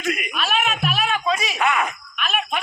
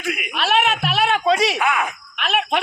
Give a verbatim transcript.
அலற தலற கொடி அல்ல